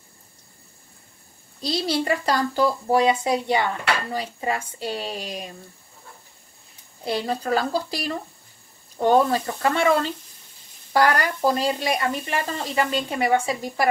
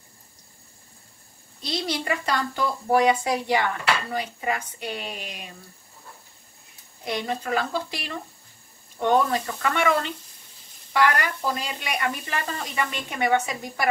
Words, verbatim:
Y mientras tanto voy a hacer ya nuestras eh, eh, nuestros langostinos o nuestros camarones para ponerle a mi plátano, y también que me va a servir para